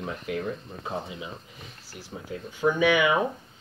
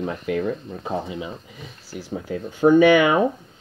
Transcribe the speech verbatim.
my favorite. I'm going to call him out. So he's my favorite for now.